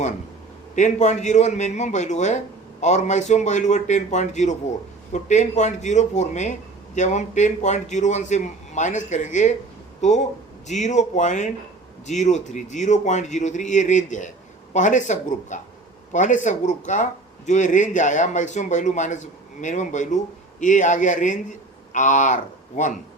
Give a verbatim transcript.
One ten point zero one minimum value है और maximum value है टेन पॉइंट जीरो फोर। तो ten point zero four में जब हम टेन पॉइंट जीरो वन से माइनस करेंगे तो zero point zero three zero point zero three ये रेंज है पहले सब ग्रुप का। पहले सब ग्रुप का जो ये रेंज आया maximum value minus minimum value, ये आ गया रेंज आर वन।